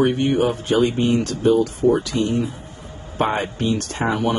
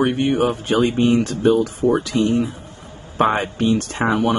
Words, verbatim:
Review of Jelly Beans Build fourteen by Beanstown one oh